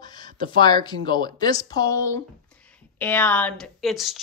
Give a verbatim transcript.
The fire can go at this pole. And it's